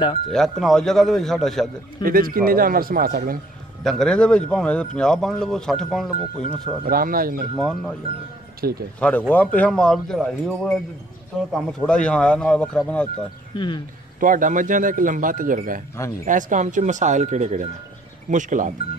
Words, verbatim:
ਇਹ ਕਨਾਲ ਜਗ੍ਹਾ ਦੇ ਵਿੱਚ ਸਾਡਾ ਸ਼ੈੱਡ। ਇਹਦੇ ਵਿੱਚ ਕਿੰਨੇ ਜਾਨਵਰ ਸਮਾ ਸਕਦੇ ਨੇ? ਡੰਗਰੇ ਦੇ ਵਿੱਚ ਭਾਵੇਂ ਪੰਜਾਹ ਬਣ ਲਵੋ ਸੱਠ ਬਣ ਲਵੋ ਕੋਈ ਮਸਲਾ ਆਰਾਮ ਨਾਲ ਆ ਜਾਂਦਾ ਮਾਨ ਨਾਲ ਆ ਜਾਂਦਾ। ਠੀਕ ਹੈ ਸਾਡੇ ਕੋਲ ਪਿਆ ਮਾਲ ਵੀ ਚਲਾਈ ਸੀ ਉਹ ਕੰਮ ਥੋੜਾ ਹੀ ਆਇਆ ਨਾਲ ਵੱਖਰਾ ਬਣਾ ਦਿੱਤਾ। ਹੂੰ ਤੁਹਾਡਾ ਮੱਝਾਂ ਦਾ ਇੱਕ ਲੰਬਾ ਤਜਰਬਾ ਹੈ। ਹਾਂਜੀ ਇਸ ਕੰਮ 'ਚ ਮਸਾਇਲ ਕਿਹੜੇ ਕਿਹੜੇ ਨੇ ਮੁਸ਼ਕਲਾਤ?